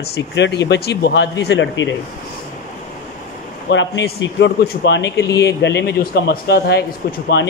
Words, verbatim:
secret, ये बच्ची बहादुरी से लड़ती रही और अपने सीक्रेट को छुपाने के लिए गले में जो उसका मसला था इसको छुपाने